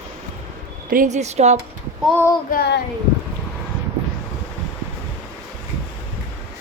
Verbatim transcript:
Princey, stop. Oh, guys.